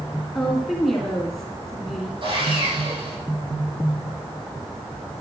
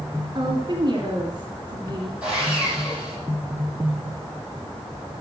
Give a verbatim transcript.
Open mirrors, Mary.